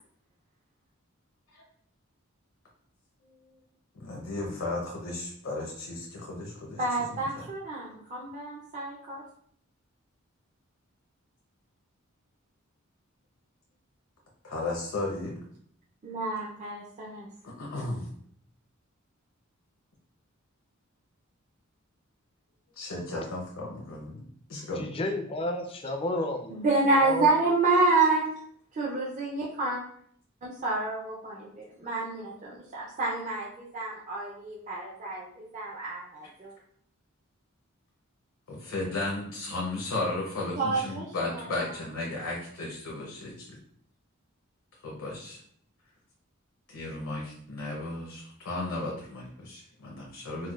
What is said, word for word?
نه دیگه فقط خودش براش چیز که خودش خودش بعد شدم میخوام برم سر کار. پرستاری؟ نه پرستار نیستم. شرکت هم فکر میکنم دیجی باید شبا را به نظر من تو روز یک خانم سارا رو بکنید بیرون. ممنونتون میشم. صمیم عزیزم، عالی، فراز عزیزم، احمد جون. فعلا خانم سارا رو فالو کنید. باید تو بچه نگه اکت داشته باشه چی خب باشه دیگه رو مایک نباش. تو هم نباید رو مایک باشی. من نقشه رو بده